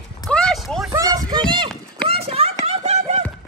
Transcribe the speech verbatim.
Koş! Koş! Koş! Kale! Koş! At! At! At!